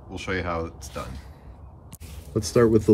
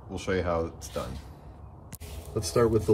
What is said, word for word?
we'll show you how it's done. Let's start with the